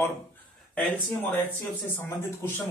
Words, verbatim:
और एलसीएम और एचसीएफ से संबंधित क्वेश्चन